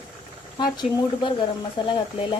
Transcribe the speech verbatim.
हा चिमूटभर गरम मसाला घातलेला आहे.